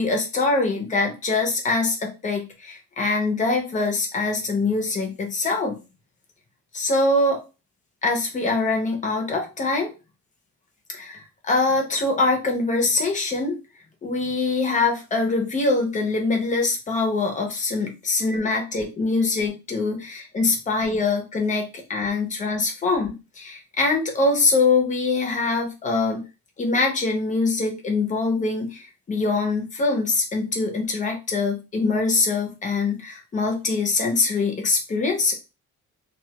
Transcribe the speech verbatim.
A story that's just as epic and diverse as the music itself. So, as we are running out of time, uh, through our conversation, we have uh, revealed the limitless power of cin- cinematic music to inspire, connect, and transform. And also, we have uh, imagined music evolving beyond films into interactive, immersive, and multi-sensory experiences.